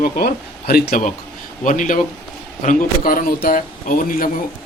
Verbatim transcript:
लवक और हरित लवक। वर्णी लवक रंगों का कारण होता है, अवर्णी लवक